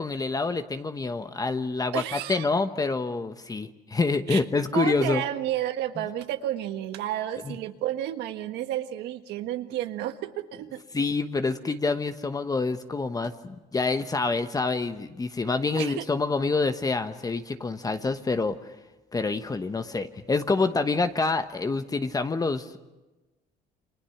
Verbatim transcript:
con el helado le tengo miedo. Al aguacate no, pero sí. Es ¿Cómo te curioso. da miedo la papita con el helado si le pones mayonesa al ceviche? No entiendo. Sí, pero es que ya mi estómago es como más, ya él sabe, él sabe y dice, más bien el estómago mío desea ceviche con salsas, pero, pero híjole, no sé. Es como también acá eh, utilizamos los